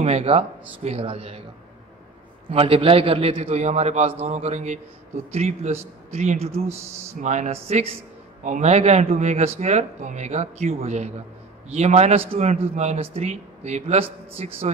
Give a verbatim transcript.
Omega square आ जाएगा। Multiply कर लेते तो ये हमारे पास दोनों करेंगे तो three plus three into two minus six, omega into omega square तो ओमेगा क्यूब हो जाएगा। ये minus two into minus three तो ये प्लस सिक्स हो